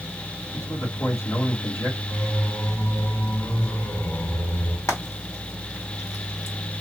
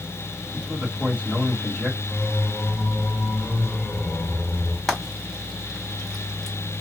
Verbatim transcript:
These were the points no one can check.